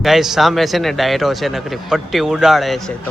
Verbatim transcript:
Guys સામે છે ને ડાયરો છે, નકરી પટ્ટી ઉડાડે છે.